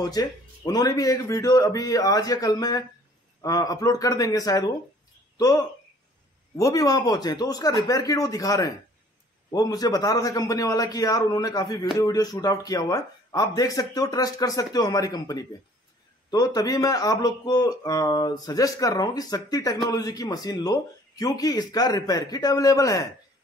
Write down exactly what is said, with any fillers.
पहुंचे। उन्होंने भी एक वीडियो अभी आज या कल में अपलोड कर देंगे शायद वो, तो वो भी वहां पहुंचे तो उसका रिपेयर किट वो दिखा रहे हैं। वो मुझे बता रहा था कंपनी वाला कि यार उन्होंने काफी वीडियो वीडियो शूट आउट किया हुआ है, आप देख सकते हो, ट्रस्ट कर सकते हो हमारी कंपनी पे। तो तभी मैं आप लोग को सजेस्ट कर रहा हूं कि शक्ति टेक्नोलॉजी की मशीन लो, क्योंकि इसका रिपेयर किट अवेलेबल है।